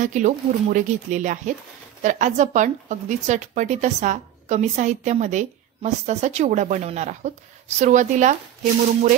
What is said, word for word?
Kilo मुरमुरे घेतलेले आहेत। तर आज आपण अगदी चटपटीत असा कमी साहित्यामध्ये मस्त असा चिवडा बनवणार आहोत। सुरुवातीला हे मुरमुरे